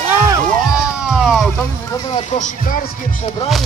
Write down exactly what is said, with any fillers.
Wow, to wygląda na koszykarskie przebranie.